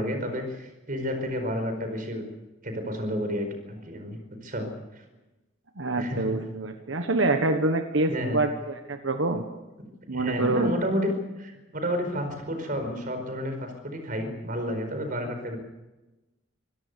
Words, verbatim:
লাগে, তবে পিৎজার থেকে বার্গারটা বেশি খেতে পছন্দ করি আর কি আর কি আমি, বুঝছো? আচ্ছা, বুঝতে পারছি। আসলে এক একজনের টেস্ট হ্যাঁ, বাড তো এক এক রকম, মনে হ্যাঁ, করো। মানে মোটামুটি মোটামুটি ফাস্ট ফুড সব সব ধরনের ফাস্ট ফুডই খাই, ভালো লাগে, তবে বার্গারটা